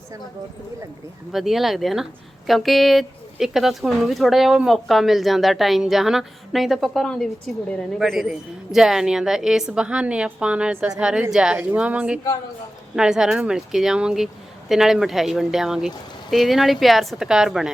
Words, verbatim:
ਸਾਨੂੰ ਬਹੁਤ ਵਧੀਆ ਲੱਗ ਰਿਹਾ ਵਧੀਆ ਲੱਗਦੇ ਹਨਾ ਕਿਉਂਕਿ ਇੱਕ ਤਾਂ ਤੁਹਾਨੂੰ ਵੀ ਥੋੜਾ ਜਿਹਾ ਮੌਕਾ ਮਿਲ ਜਾਂਦਾ ਟਾਈਮ ਜਾਂ ਹਨਾ ਨਹੀਂ ਤਾਂ ਆਪਾਂ ਘਰਾਂ ਦੇ ਵਿੱਚ ਹੀ ਬੜੇ ਰਹਿੰਦੇ ਕਿਸੇ ਜਾਇਆ ਨਹੀਂ ਆਉਂਦਾ ਇਸ ਬਹਾਨੇ ਆਪਾਂ ਨਾਲ ਤਾਂ ਸਾਰੇ ਜਾ ਜੂਆਵਾਂਗੇ ਨਾਲੇ ਸਾਰਿਆਂ ਨੂੰ ਮਿਲ ਕੇ ਜਾਵਾਂਗੇ ਤੇ ਨਾਲੇ ਮਠਿਆਈ ਵੰਡਿਆਵਾਂਗੇ ਤੇ ਇਹਦੇ ਨਾਲ ਹੀ ਪਿਆਰ ਸਤਿਕਾਰ ਬਣਿਆ